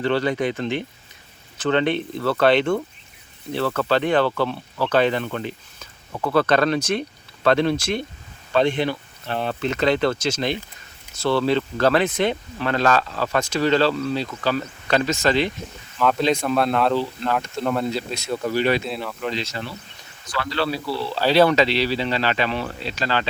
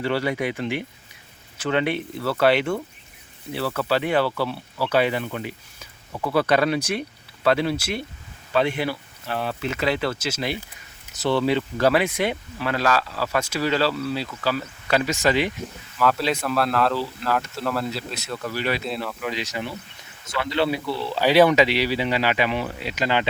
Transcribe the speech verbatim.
ఐదు రోజులు అయితే అవుతుంది చూడండి. ఒక ఐదు, ఒక పది, ఒక ఒక ఐదు అనుకోండి. ఒక్కొక్క కర్ర నుంచి పది నుంచి పదిహేను పిలకలు అయితే వచ్చేసినాయి. సో మీరు గమనిస్తే మన లా ఫస్ట్ వీడియోలో మీకు కం కనిపిస్తుంది మాపిల్లై సంబా నారు నాటుతున్నామని చెప్పేసి ఒక వీడియో అయితే నేను అప్లోడ్ చేసినాను. సో అందులో మీకు ఐడియా ఉంటుంది ఏ విధంగా నాటాము, ఎట్లా నాటాము.